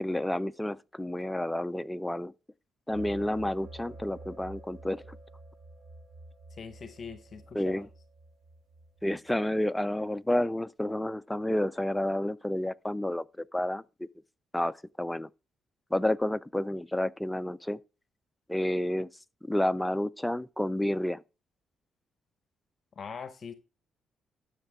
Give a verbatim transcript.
El a mí se me hace que muy agradable, igual. También la Maruchan te la preparan con tuétano. Sí, sí, sí, sí, Sí. escuchamos. Sí, está medio, a lo mejor para algunas personas está medio desagradable, pero ya cuando lo preparan dices: "No, sí está bueno". Otra cosa que puedes encontrar aquí en la noche es la Maruchan con birria. Ah, sí.